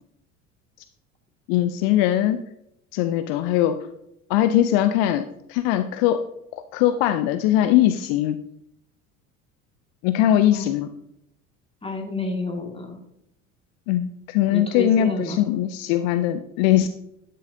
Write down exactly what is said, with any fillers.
隐形人就那种，还有我还挺喜欢看看科科幻的，就像《异形》，你看过《异形》吗？还没有呢。嗯，可你推能这应该不是荐吗？你喜欢的类型。